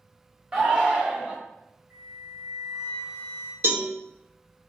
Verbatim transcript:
(no speech)